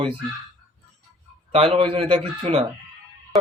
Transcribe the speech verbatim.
হয়েছি তাই না, হয়েছে এটা কিচ্ছু না।